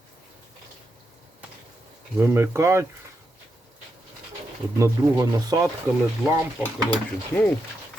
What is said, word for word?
вимикати. Одна друга насадка, лед лампа, коротше, ну,